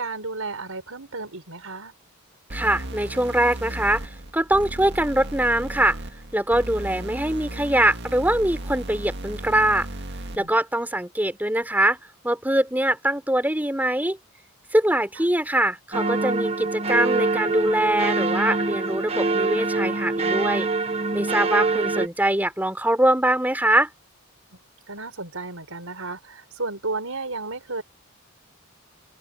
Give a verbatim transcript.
การดูแลอะไรเพิ่มเติมอีกไหมคะค่ะในช่วงแรกนะคะก็ต้องช่วยกันรดน้ำค่ะแล้วก็ดูแลไม่ให้มีขยะหรือว่ามีคนไปเหยียบต้นกล้าแล้วก็ต้องสังเกตด้วยนะคะว่าพืชเนี่ยตั้งตัวได้ดีไหมซึ่งหลายที่อะค่ะเขาก็จะมีกิจกรรมในการดูแลหรือว่าเรียนรู้ระบบนิเวศชายหาดด้วยไม่ทราบว่าคุณสนใจอยากลองเข้าร่วมบ้างไหมคะก็น่าสนใจเหมือนกันนะคะส่วนตัวเนี่ยยังไม่เคย